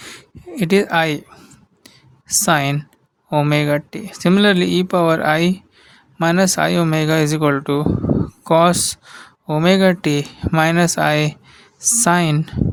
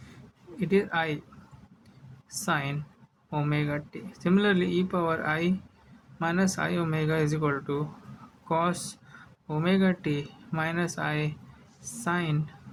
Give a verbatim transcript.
It is I sine omega t. Similarly, e power I minus I omega is equal to cos omega t minus I sine